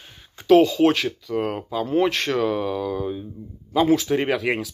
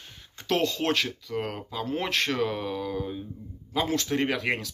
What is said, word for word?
кто хочет помочь, потому что, ребят, я не